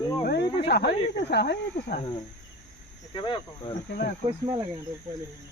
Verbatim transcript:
সেইটো চা সেইটো চা সেইটো চা একেবাৰে একেবাৰে কৈছ মা লাগে পहिले